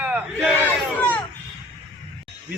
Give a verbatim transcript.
Yes.